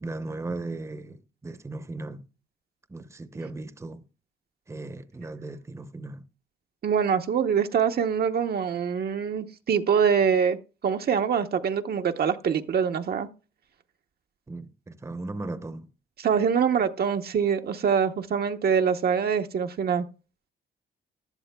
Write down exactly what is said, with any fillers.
la nueva de Destino Final. No sé si te has visto eh, la de Destino Final. Bueno, hace poquito estaba haciendo como un tipo de, ¿cómo se llama? Cuando estás viendo como que todas las películas de una saga. Mm, Estaba en una maratón. Estaba haciendo una maratón, sí, o sea, justamente de la saga de Destino Final.